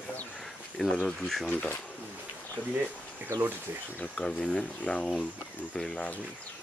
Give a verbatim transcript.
in introduction da cabinet e calotite la cabinet la on be la